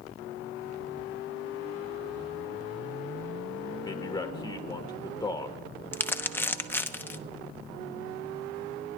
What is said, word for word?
Maybe Rakeen wanted the dog.